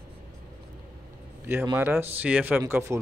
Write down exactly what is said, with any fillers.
ये हमारा C F M का फुल